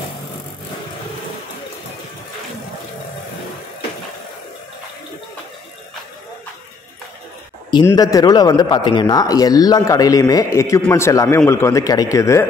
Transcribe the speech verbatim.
இந்த தெருவில் வந்து பார்த்திங்கன்னா எல்லா கடையிலையுமே எக்யூப்மெண்ட்ஸ் எல்லாமே உங்களுக்கு வந்து கிடைக்குது.